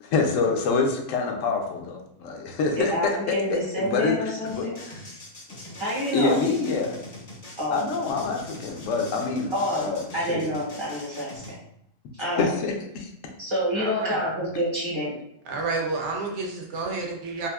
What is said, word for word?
So so it's kinda powerful though, like Yeah, in the but it or but something? How you Yeah, know? me? Yeah. I Oh. know, I'm African, but I mean, Oh, uh, I didn't shit. know. I was just asking. Alright. So you don't count Alright. as good cheating? Alright, well, Imma just go ahead and give y'all